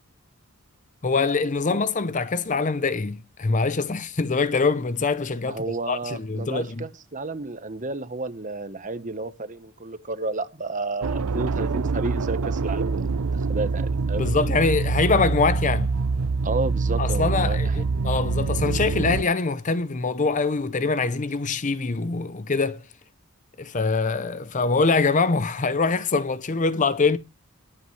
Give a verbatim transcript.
هو ال- النظام اصلا بتاع كاس العالم ده ايه؟ معلش اصلا الزمالك تقريبا من ساعه ما شجعته ما هو طلعش ما البطوله بقاش دي. كأس العالم للأندية اللي هو ال- العادي اللي هو فريق من كل قارة، لا بقى اثنين وثلاثين فريق زي كأس العالم للمنتخبات عادي، فاهم؟ بالظبط، يعني هيبقى مجموعات يعني. اه بالظبط، هو اصلا انا مجموعات. اه بالظبط، اصلا انا شايف الاهلي يعني مهتم بالموضوع قوي، وتقريبا عايزين يجيبوا الشيبي و- وكده. ف... فبقول يا جماعه، ما هو هيروح يخسر ماتشين ويطلع تاني.